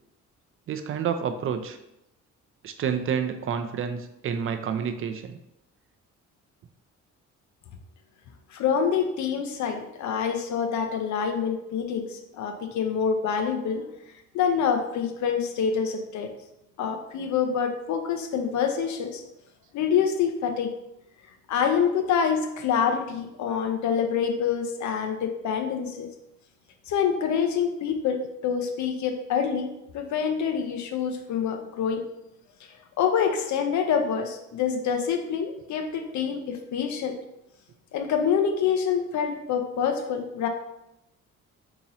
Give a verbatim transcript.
This kind of approach strengthened confidence in my communication. From the team side, I saw that alignment meetings uh, became more valuable than uh, frequent status updates. Uh, fewer but focused conversations reduce the fatigue. I empathize clarity on deliverables and dependencies. So, encouraging people to speak up early prevented issues from uh, growing. Over extended hours, this discipline kept the team efficient and communication felt purposeful.